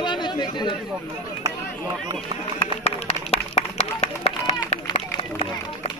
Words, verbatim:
Devam etmektedir.